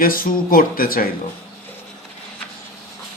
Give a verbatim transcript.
সু করতে চাইল।